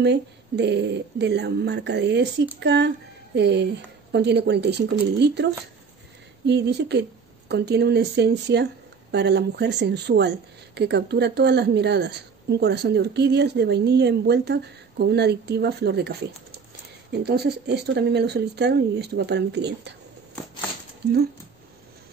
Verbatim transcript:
de, de la marca de Essica, eh, contiene cuarenta y cinco mililitros y dice que contiene una esencia para la mujer sensual que captura todas las miradas, un corazón de orquídeas de vainilla envuelta con una adictiva flor de café. Entonces esto también me lo solicitaron y esto va para mi clienta, ¿no?